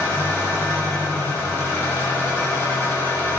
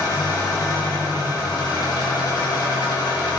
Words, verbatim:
(no speech)